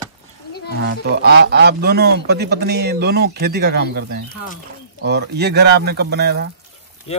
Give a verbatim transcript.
हाँ, तो आ, आप दोनों पति पत्नी दोनों खेती का काम करते हैं? हाँ। और ये घर आपने कब बनाया था?